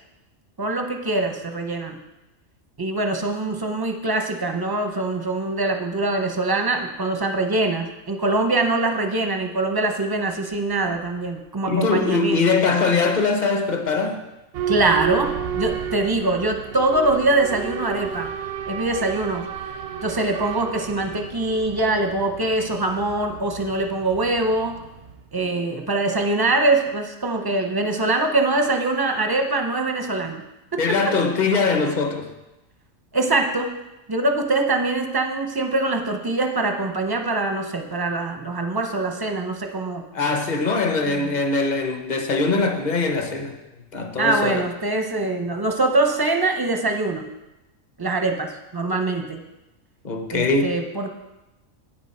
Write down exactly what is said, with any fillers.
Con lo que quieras se rellenan. Y bueno, son, son muy clásicas, ¿no? Son, son de la cultura venezolana cuando están rellenas. En Colombia no las rellenan, en Colombia las sirven así sin nada también, como acompañamiento. ¿Y de casualidad tú las sabes preparar? Claro, yo te digo, yo todos los días desayuno arepa, es mi desayuno. Entonces le pongo que si mantequilla, le pongo queso, jamón, o si no le pongo huevo. Eh, para desayunar es pues, como que el venezolano que no desayuna arepa no es venezolano. Es la tortilla de nosotros. Exacto. Yo creo que ustedes también están siempre con las tortillas para acompañar para, no sé, para la, los almuerzos, la cena, no sé cómo... Ah, sí, no, en, en, en el desayuno, en la comida y en la cena. Ah, bueno, ustedes... Eh, no. Nosotros cena y desayuno, las arepas, normalmente. Ok. Eh, por,